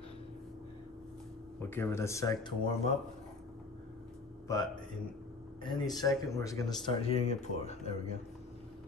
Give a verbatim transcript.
We'll give it a sec to warm up, but in any second we're gonna start hearing it pour. There we go.